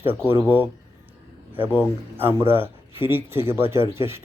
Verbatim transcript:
চেষ্টা করব এবং আমরা শিরিক থেকে বাঁচার চেষ্টা